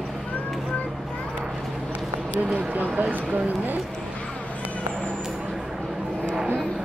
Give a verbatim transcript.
Vedete questo?